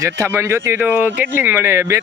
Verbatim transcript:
જથ્થાબંધ જોતી તો કેટલી મળે? બે